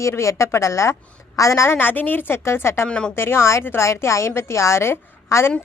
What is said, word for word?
தீர்வு எட்டப்படலை. அதனால் நதிநீர் செக்கல் சட்டம் நமக்கு தெரியும் ஆயிரத்தி தொள்ளாயிரத்தி ஐம்பத்தி ஆறு அதன்